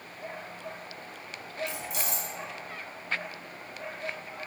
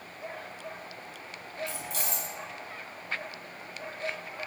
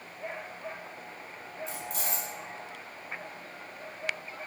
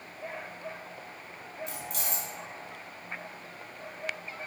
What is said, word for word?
(no speech)